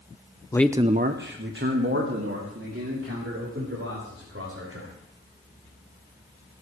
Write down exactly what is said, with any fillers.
Late in the march, we turned more to the north and again encountered open crevasses across our track.